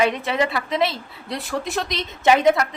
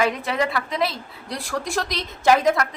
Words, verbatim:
বাইরের চাহিদা থাকতে নেই, যদি সত্যি সত্যি চাহিদা থাকতে